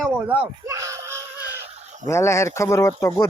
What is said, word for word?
વહેલા હેર ખબર હોત તો ગુડ